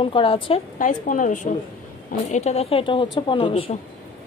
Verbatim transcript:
করা আছে, প্রাইস পনেরোশো। এটা দেখো, এটা হচ্ছে পনেরোশো।